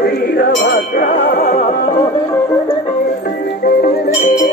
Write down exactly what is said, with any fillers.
Veerabhadra.